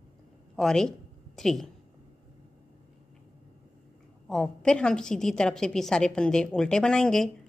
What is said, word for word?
और एक थ्री, और फिर हम सीधी तरफ से भी सारे फंदे उल्टे बनाएंगे